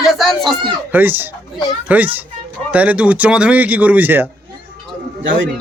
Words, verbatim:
হইছে হইছে তাহলে তুই উচ্চ মাধ্যমিকে কি করবি ঝিয়া যাবেনি